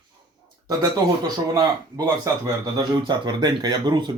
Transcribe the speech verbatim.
Та для того, що вона була вся тверда, навіть оця тверденька, я беру собі